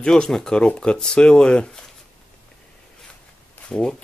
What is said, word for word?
Надежно, коробка целая. Вот